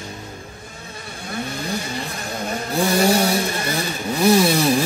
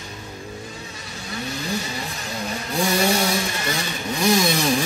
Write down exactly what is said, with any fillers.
(no speech)